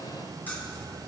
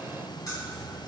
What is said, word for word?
(no speech)